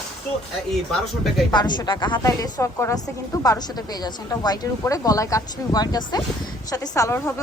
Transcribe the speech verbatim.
বারোশো টাকা হাতায় লেস ওয়ার্ক করা আছে কিন্তু বারোশোতে পেয়ে যাচ্ছেন। এটা হোয়াইটের উপরে গলায় কাটছবি ওয়ার্ক আছে, সাথে সালোয়ার হবে